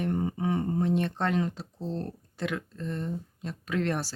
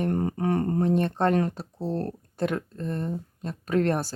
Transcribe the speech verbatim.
маніакальну таку як прив'язку.